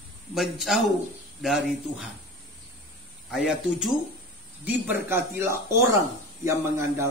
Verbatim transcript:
menjauh dari Tuhan. Ayat tujuh, diberkatilah orang yang mengandalkan